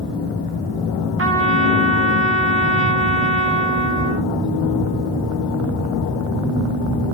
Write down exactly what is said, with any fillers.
(no speech)